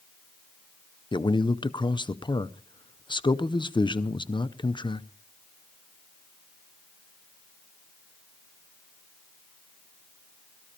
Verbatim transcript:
Yet when he looked across the park, the scope of his vision was not contracted.